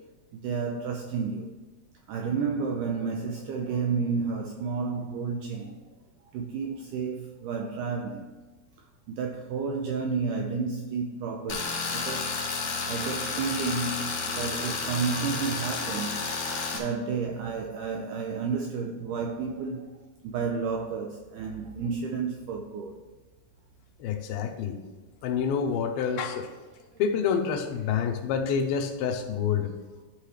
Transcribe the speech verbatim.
They are trusting you. I remember when my sister gave me her small gold chain to keep safe while traveling. That whole journey I didn't sleep properly because I kept thinking that if something happened that day, I, I, I understood why people buy lockers and insurance for gold. Exactly. And you know what else? People don't trust banks, but they just trust gold.